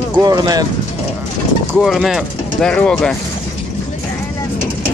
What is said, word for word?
Горная, горная дорога.